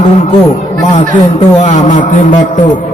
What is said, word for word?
bungku makin tua makin betuk.